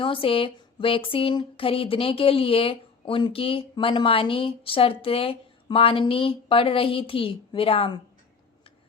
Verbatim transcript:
से वैक्सीन खरीदने के लिए उनकी मनमानी शर्तें माननी पड़ रही थी। विराम